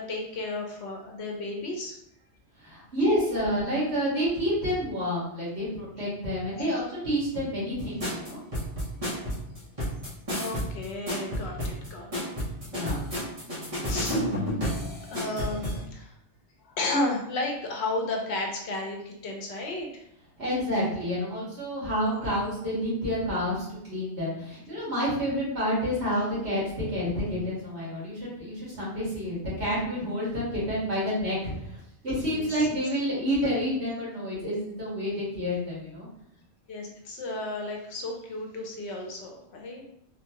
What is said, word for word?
take care of uh, their babies? Yes, uh, like uh, they keep them warm, like they protect them, and they also teach them many things, you know. Okay, got it, got it. Yeah. Um, like how the cats carry kittens, right? Exactly, and also how cows they lick their calves to clean them. You know, my favorite part is how the cats they carry the kittens. Oh my God, you should you should someday see it. The cat will hold the kitten by the neck. It seems like they will eat eat them, but no, it's it's the way they care them. You know. Yes, it's uh, like so cute to see also, right?